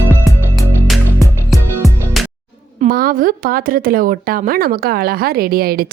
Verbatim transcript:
மாவு பாத்திரத்தில் ஒட்டாமல் நமக்கு அழகாக ரெடி ஆகிடுச்சு.